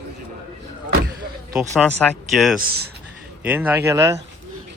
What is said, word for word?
to'qson sakkiz. Endi akalar